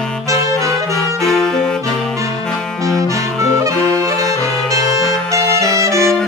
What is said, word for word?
(no speech)